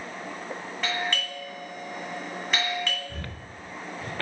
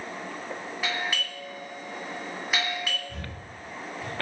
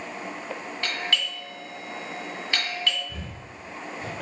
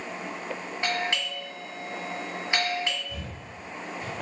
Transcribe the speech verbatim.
(no speech)